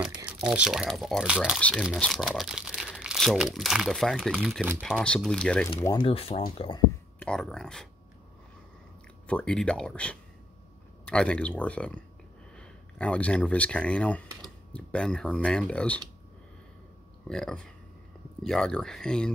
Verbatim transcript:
also have autographs in this product. So the fact that you can possibly get a Wander Franco autograph for eighty dollars, I think is worth it. Alexander Vizcaino, Ben Hernandez. We have Yager Haynes.